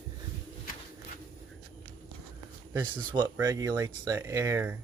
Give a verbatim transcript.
This is what regulates the air.